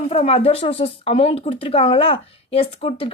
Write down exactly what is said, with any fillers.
From other sources amount கொடுத்துருக்காங்களா? S கொடுத்துருக்காங்க.